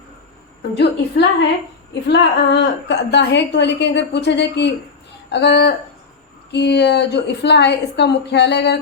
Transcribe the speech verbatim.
जो इफला है, इफला दाहेक तो है, लेकिन अगर पूछा जाए कि अगर कि जो इफला है इसका मुख्यालय अगर